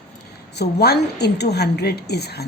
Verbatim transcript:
So one into one hundred is one hundred.